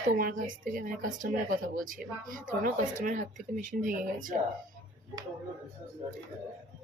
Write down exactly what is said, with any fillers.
তোমার কাছ থেকে মানে কাস্টমারের কথা বলছি আমি, ধরো কাস্টমারের হাত থেকে মেশিন ভেঙে গেছে,